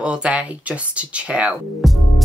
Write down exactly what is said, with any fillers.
all day just to chill.